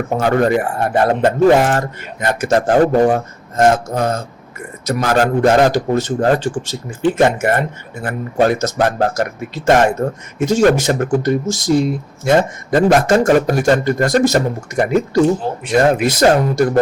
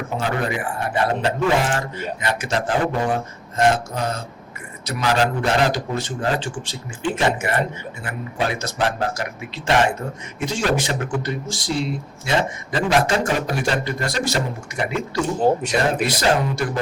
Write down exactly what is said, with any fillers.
pengaruh dari uh, dalam dan luar. Ya. Ya, kita tahu bahwa uh, uh, cemaran udara atau polusi udara cukup signifikan kan dengan kualitas bahan bakar di kita itu itu juga bisa berkontribusi ya, dan bahkan kalau penelitian-penelitian bisa membuktikan itu oh, bisa, ya bisa untuk